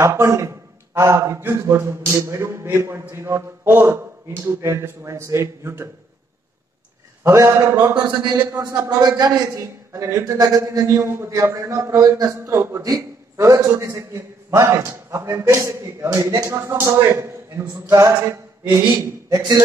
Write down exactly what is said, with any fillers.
આપણને આ વિદ્યુત બળનું મૂલ્ય મળ્યું બે પોઈન્ટ ત્રણ શૂન્ય ચાર into ten raised two minus આઠ ન્યૂટન. હવે આપણે પ્રોટોન્સ અને ઇલેક્ટ્રોન્સના પ્રવેગ જાણીએ છીએ અને ન્યૂટનના ગતિના નિયમ ઉપરથી આપણે એના પ્રવેગના સૂત્ર ઉપરથી પ્રવેગ શોધી શકીએ. માટે આપણે એમ કહી શકીએ કે હવે ઇલેક્ટ્રોન્સનો પ્રવેગ એનું સૂત્ર આ છે, એ E